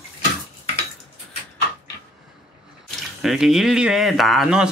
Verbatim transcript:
이렇게 일, 이 회 나눠서